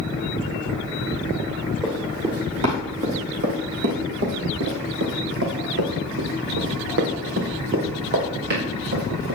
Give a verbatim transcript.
(no speech)